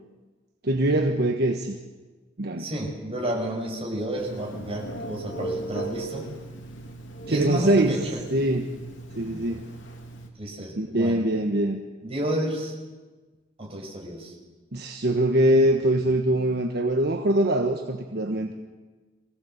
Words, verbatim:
Entonces yo diría que puede que sí, gane. Sí, pero la verdad no he visto video, a ver si me va a confiar. Vos al parecer te lo has visto. Sí, es más seis. Sí, sí, sí, sí. Triste. Bien, bueno. bien, bien. The Others o Toy Story dos. Yo creo que Toy Story tuvo muy buen trailer. No me acuerdo la dos particularmente.